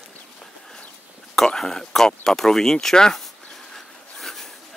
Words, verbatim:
Coppa Provincia.